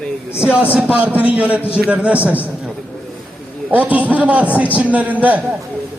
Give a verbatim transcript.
Siyasi partinin yöneticilerine sesleniyorum. otuz bir Mart seçimlerinde